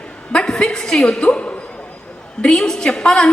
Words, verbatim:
But fix చేయొద్దు. Dreams చెప్పాలని